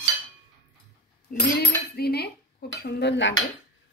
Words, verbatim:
নিরামিষ দিনে খুব সুন্দর লাগে।